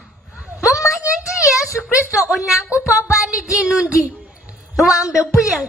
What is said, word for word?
Mama Yesu Kristo onyankopon ba ni dinu ndi. Wambe buye